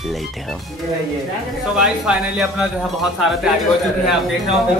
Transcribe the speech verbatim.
later. So guys, finally अपना जो है बहुत सारा तैयारी हो चुकी है, आप देख रहे हो।